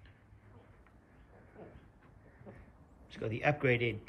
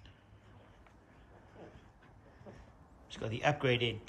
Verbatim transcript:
It's got the upgraded